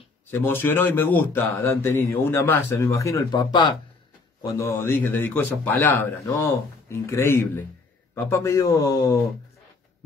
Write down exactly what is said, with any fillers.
Se emocionó y me gusta Dante Nini, una masa, me imagino el papá cuando dije, dedicó esas palabras, ¿no? Increíble. Papá me dio...